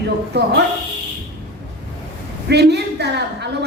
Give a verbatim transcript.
বিরক্ত হয়। প্রেমের দ্বারা ভালো